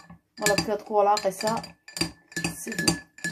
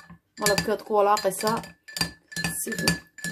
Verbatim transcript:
malabkaad ku walaaqaysaa si